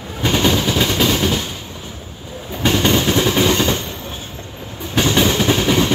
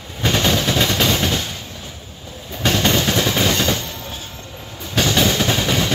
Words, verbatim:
(no speech)